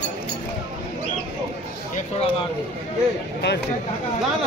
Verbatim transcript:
एक सौ